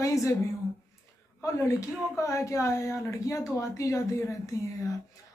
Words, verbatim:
कहीं से भी हो। और लड़कियों का है क्या है यार, लड़कियां तो आती जाती रहती हैं यार।